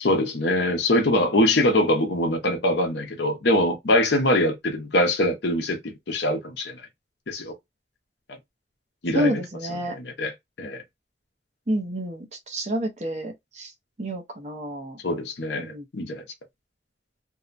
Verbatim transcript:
そうですね。それとか美味しいかどうか僕もなかなかわかんないけど、でも、焙煎までやってる、昔からやってる店っていうとしてあるかもしれないですよ。に代目とかさん代目で。えー、うんうん。ちょっと調べてみようかな。そうですね。うん、いいんじゃないですか。